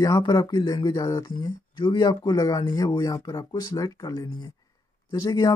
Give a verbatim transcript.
यहाँ पर आपकी लैंग्वेज आ जाती है, जो भी आपको लगानी है वो यहाँ पर आपको सिलेक्ट कर लेनी है। जैसे कि यहाँ